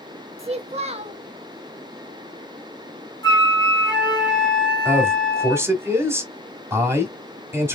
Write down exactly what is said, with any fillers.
Of course it is. I